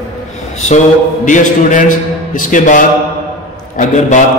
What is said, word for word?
so dear students, इसके बाद अगर बात